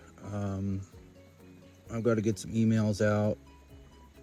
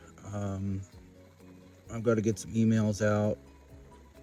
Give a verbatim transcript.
Um, I've got to get some emails out